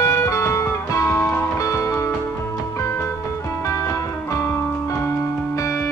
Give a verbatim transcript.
(no speech)